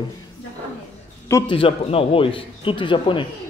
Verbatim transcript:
Giapponese. Tutti giapponesi, no, voi, tutti giapponesi.